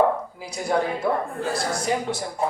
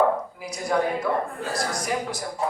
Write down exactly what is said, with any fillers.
नीचे जाने दो। Simple simple